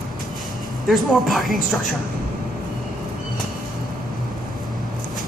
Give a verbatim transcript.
There's more parking structure.